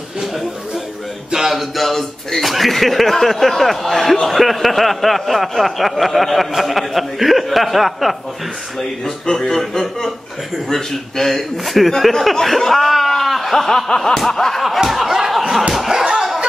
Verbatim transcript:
Ready, ready. Diamond dollars paid. Fucking slayed his career today. Richard Bay.